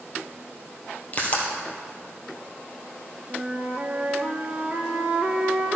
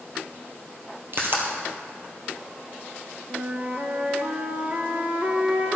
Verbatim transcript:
(no speech)